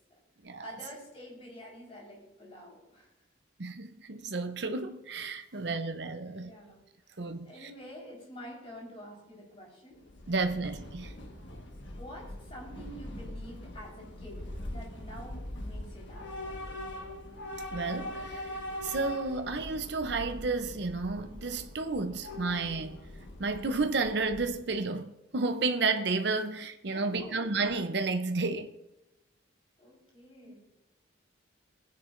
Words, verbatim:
Yeah. Other state biryanis are like pulao. So true. Well, well, Yeah. food. Anyway, it's my turn to ask you the questions. Definitely. What's something you believed as a kid that now makes you laugh? Well, so I used to hide this, you know, this tooth, my my tooth under this pillow, hoping that they will, you know, become Oh, money the next day. okay.